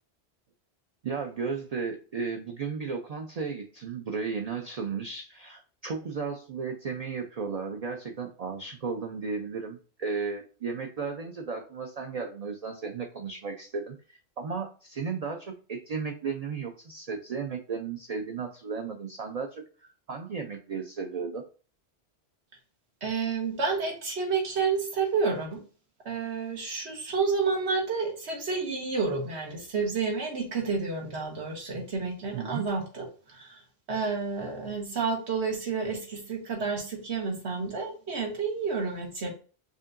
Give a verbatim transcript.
Ya Gözde, e, bugün bir lokantaya gittim. Buraya yeni açılmış. Çok güzel sulu et yemeği yapıyorlardı. Gerçekten aşık oldum diyebilirim. E, yemekler deyince de aklıma sen geldin. O yüzden seninle konuşmak istedim. Ama senin daha çok et yemeklerini mi yoksa sebze yemeklerini mi sevdiğini hatırlayamadım. Sen daha çok hangi yemekleri seviyordun? Eee, ben et yemeklerini seviyorum. Eee, şu son zamanlarda sebze yiyorum, yani sebze yemeye dikkat ediyorum, daha doğrusu et Hı yemeklerini hı. azalttım. Eee, hani sağlık dolayısıyla eskisi kadar sık yemesem de yine de yiyorum et